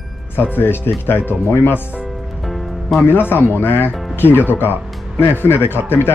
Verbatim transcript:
撮影していきたいと思います。まあ皆さんもね、金魚とかね、船で買ってみたい